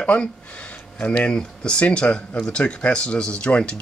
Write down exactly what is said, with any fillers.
one, and then the center of the two capacitors is joined together.